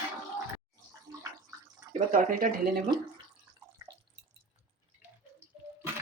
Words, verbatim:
এবার তরকারিটা ঢেলে নেব।